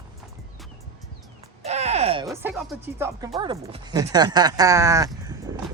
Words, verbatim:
Yeah, let's take off the T-top convertible.